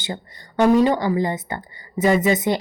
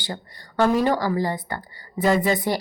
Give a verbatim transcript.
Amino आम्ल असतात. जसजसे